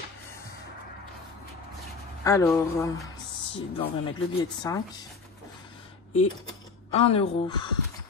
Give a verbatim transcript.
Alors, si, on va mettre le billet de cinq et un euro.